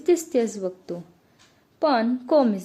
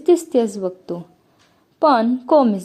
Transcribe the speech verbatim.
तीच तेच बघतो. पण कोम्स